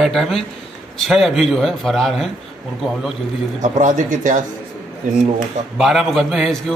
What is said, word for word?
में छह अभी जो है फरार हैं, उनको हम लोग जल्दी जल्दी। आपराधिक इतिहास इन लोगों का बारह मुकदमे हैं इसके